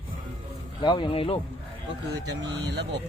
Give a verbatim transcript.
แล้วยังไงลูกก็คือจะมีระบบ